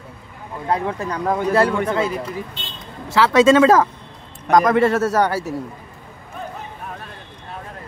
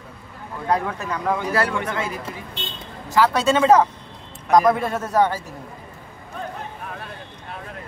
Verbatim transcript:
ডাল ভর্তা না আমরা ডাল ভর্তা খাই দিচ্ছি স্বাদ পাইতে না বেটা বাবা বেটার সাথে চা খাইতে নি